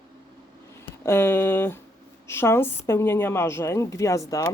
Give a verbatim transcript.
Szans spełnienia marzeń, gwiazda.